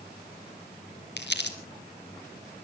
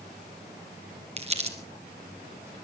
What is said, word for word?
(no speech)